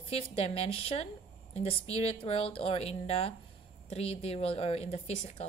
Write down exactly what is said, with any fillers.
fifth dimension, in the spirit world, or in the three D world, or in the physical